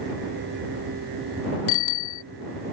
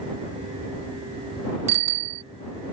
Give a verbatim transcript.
(no speech)